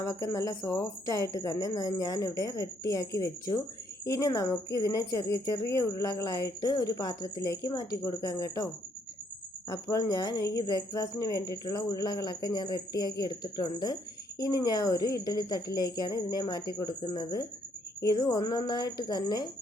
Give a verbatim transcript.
അവക്ക് നല്ല സോഫ്റ്റായിട്ട് തന്നെ ഞാനിവിടെ റെഡിയാക്കി വെച്ചു. ഇനി നമുക്ക് ഇതിനെ ചെറിയ ചെറിയ ഉരുളകളായിട്ട് ഒരു പാത്രത്തിലേക്ക് മാറ്റി കൊടുക്കാം കേട്ടോ. അപ്പോൾ ഞാൻ ഈ ബ്രേക്ക്ഫാസ്റ്റിന് വേണ്ടിയിട്ടുള്ള ഉരുളകളൊക്കെ ഞാൻ റെഡിയാക്കി എടുത്തിട്ടുണ്ട്. ഇനി ഞാൻ ഒരു ഇഡ്ഡലി തട്ടിലേക്കാണ് ഇതിനെ മാറ്റി കൊടുക്കുന്നത്. ഇത് ഒന്നൊന്നായിട്ട് തന്നെ